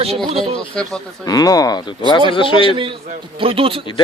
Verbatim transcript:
Ще буде, то... Ну, власне, за що... Пройдуть...